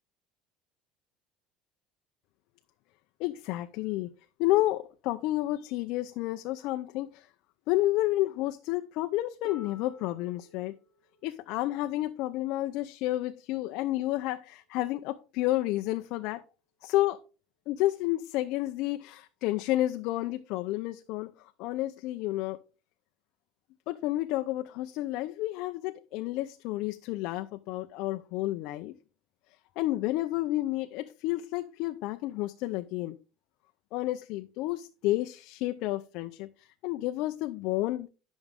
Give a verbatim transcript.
Exactly. You know, talking about seriousness or something, when we were in hostel, problems were never problems, right? If I'm having a problem, I'll just share with you, and you are having a pure reason for that. So, just in seconds, the tension is gone, the problem is gone. Honestly, you know, but when we talk about hostel life, we have that endless stories to laugh about our whole life. And whenever we meet, it feels like we are back in hostel again. Honestly, those days shaped our friendship and gave us the bond